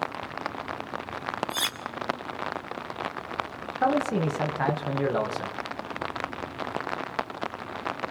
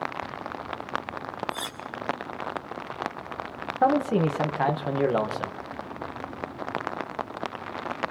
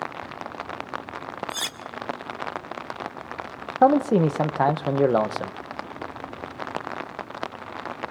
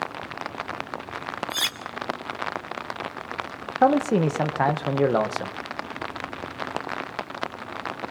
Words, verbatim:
Come and see me sometimes when you're lonesome.